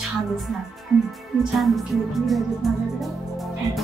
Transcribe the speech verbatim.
छान दिसणार. छान दिसली की रजत माझ्याकडे.